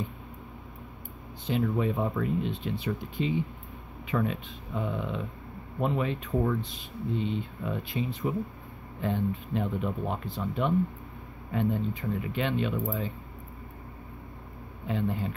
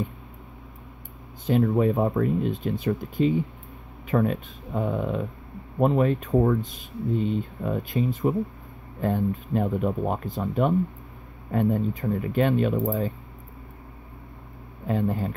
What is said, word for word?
standard way of operating is to insert the key, turn it uh, one way towards the uh, chain swivel, and now the double lock is undone, and then you turn it again the other way, and the hand